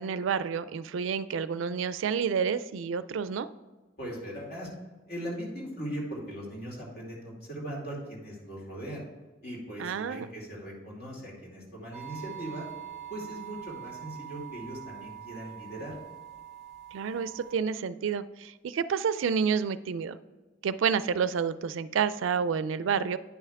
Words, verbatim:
En el barrio influye en que algunos niños sean líderes y otros no. Pues verás, el ambiente influye porque los niños aprenden observando a quienes los rodean, y pues si ven Ah, que se reconoce a quienes toman la iniciativa, pues es mucho más sencillo que ellos también quieran liderar. claro, esto tiene sentido. ¿Y qué pasa si un niño es muy tímido? ¿Qué pueden hacer los adultos en casa o en el barrio